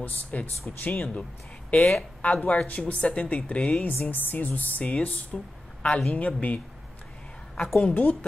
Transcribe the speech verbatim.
é, discutindo é a do artigo setenta e três, inciso sexto, a linha B. A conduta